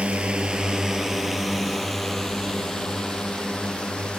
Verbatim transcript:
(no speech)